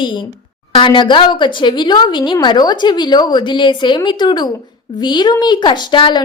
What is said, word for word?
అనగా ఒక చెవిలో విని మరో చెవిలో వదిలేసే మిత్రుడు. వీరు మీ కష్టాలను